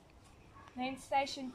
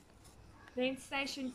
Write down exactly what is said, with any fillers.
Then station